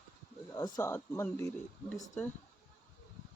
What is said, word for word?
असं आत मंदिर आहे दिसतंय.